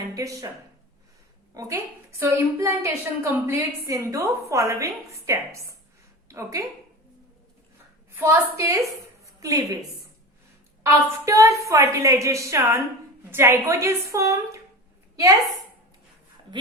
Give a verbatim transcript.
implantation. Okay, so implantation completes into following steps. Okay, first is cleavage. After fertilization, zygote is formed. Yes,